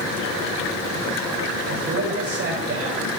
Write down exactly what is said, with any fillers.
We'll get sat down.